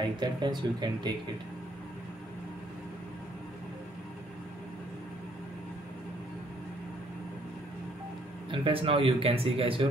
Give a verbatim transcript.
like that guys, you can take it. And guys, now you can see guys your